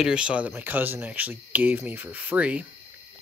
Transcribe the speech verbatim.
Later saw that my cousin actually gave me for free.